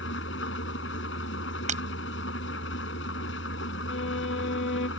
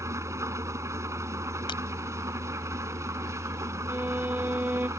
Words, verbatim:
(no speech)